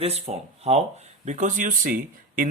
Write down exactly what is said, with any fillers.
this form. How? Because you see, in